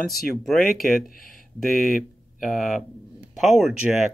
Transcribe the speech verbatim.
Once you break it, the uh, power jack